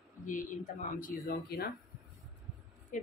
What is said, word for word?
ये इन तमाम चीज़ों की ना